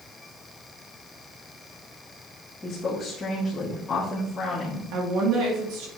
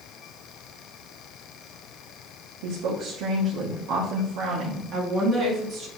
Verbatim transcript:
He spoke strangely, often frowning. I wonder if it's